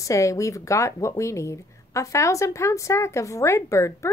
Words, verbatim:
Say we've got what we need. A thousand pound sack of redbird bird